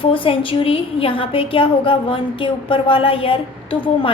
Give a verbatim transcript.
four century यहाँ पे क्या होगा वन के ऊपर वाला ईयर, तो वो